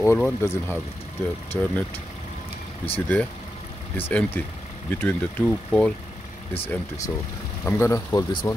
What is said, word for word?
old one doesn't have the turn it. You see there, it's empty. Between the two pole, it's empty. So I'm gonna hold this one.